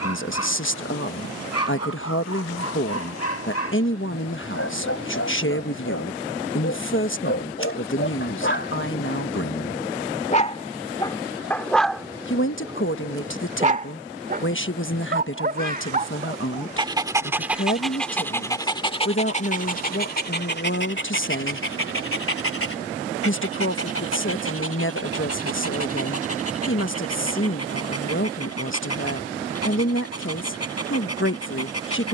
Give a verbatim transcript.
As a sister arm, I could hardly have borne that anyone in the house should share with you in the first knowledge of the news I now bring. He went accordingly to the table where she was in the habit of writing for her aunt and prepared the materials without knowing what in the world to say. Mister Crawford would certainly never address her so again. He must have seen how unwelcome it was to her, and in that case, how gratefully she could